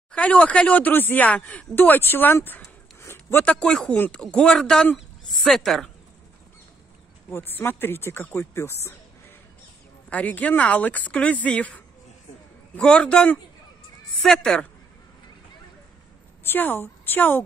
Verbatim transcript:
Халё, халё, друзья! Deutschland. Вот такой хунд. Гордон Сеттер. Вот, смотрите, какой пес. Оригинал, эксклюзив. Гордон Сеттер. Чао, чао.